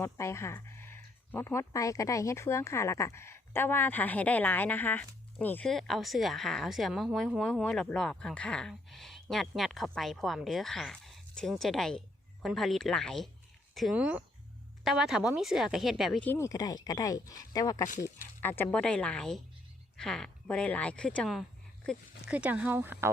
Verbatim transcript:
ดไปค่ะงดงดไปก็ได้เฮ็ดเฟืองค่ะแล้วก็แต่ว่าถ้าให้ได้หลายนะคะนี่คือเอาเสื่อค่ะเอาเสื่อมาห้อยห้อยห้อยรอบๆข้างๆยัดยัดเข้าไปพร้อมเด้อค่ะถึงจะได้ผลผลิตหลายถึงแต่ว่าถ้าบ่มีเสื่อก็เฮ็ดแบบวิธีนี้ก็ได้ก็ได้แต่ว่ากะสิอาจจะบ่ได้หลายค่ะบ่ได้หลายคือจังคือคือจังเฮาเอา